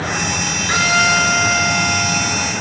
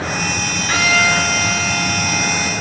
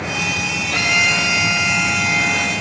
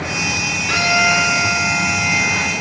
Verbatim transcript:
(no speech)